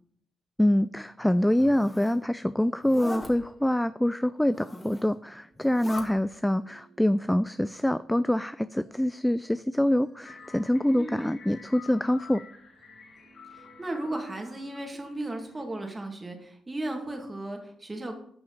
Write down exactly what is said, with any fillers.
嗯，很多医院会安排手工课、绘画、故事会等活动，这样呢，还有像病房学校，帮助孩子继续学习交流，减轻孤独感，也促进康复。那如果孩子因为生病而错过了上学，医院会和学校